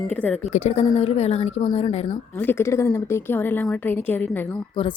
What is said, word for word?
ഭയങ്കര തിരക്ക്. ടിക്കറ്റ് എടുക്കാൻ നിന്നവർ വേളാങ്കണ്ണിക്ക് പോകുന്നവരുണ്ടായിരുന്നു. ഞങ്ങൾ ടിക്കറ്റ് എടുക്കാൻ നിന്നപ്പോഴത്തേക്ക് അവരെല്ലാം കൂടെ ട്രെയിനിൽ കയറിയിട്ടുണ്ടായിരുന്നു. കുറച്ച്